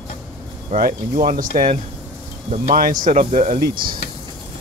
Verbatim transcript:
right? When you understand the mindset of the elites,